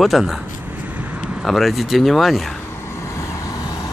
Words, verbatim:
Вот она. Обратите внимание.